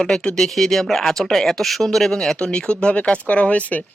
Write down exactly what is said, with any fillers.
আঁচলটা একটু দেখিয়ে দিই আমরা। আঁচলটা এত সুন্দর এবং এত নিখুঁতভাবে কাজ করা হয়েছে।